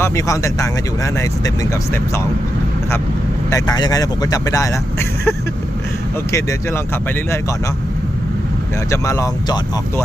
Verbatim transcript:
ก็มีความแตกต่างกันอยู่นะในสเต็ปหนึ่งกับสเต็ปสองนะครับแตกต่างยังไงนะผมก็จำไม่ได้แล้ว โอเคเดี๋ยวจะลองขับไปเรื่อยๆก่อนเนาะเดี๋ยวจะมาลองจอดออกตัว